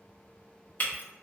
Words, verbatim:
(no speech)